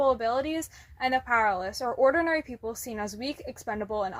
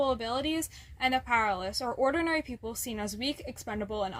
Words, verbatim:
abilities, and the powerless, or ordinary people seen as weak, expendable, and